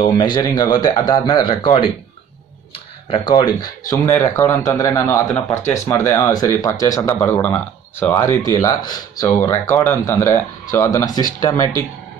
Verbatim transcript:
Measuring ಆಗುತ್ತೆ. ಅದಾದ್ಮೇಲೆ recording recording ಸುಮ್ಮನೆ ರೆಕಾರ್ಡ್ ಅಂತಂದರೆ ನಾನು ಅದನ್ನು ಪರ್ಚೇಸ್ ಮಾಡಿದೆ ಸರಿ ಪರ್ಚೇಸ್ ಅಂತ ಬರೆದ್ಬಿಡೋಣ. ಸೊ ಆ ರೀತಿ ಇಲ್ಲ. ಸೊ ರೆಕಾರ್ಡ್ ಅಂತಂದರೆ ಸೊ ಅದನ್ನು ಸಿಸ್ಟಮೆಟಿಕ್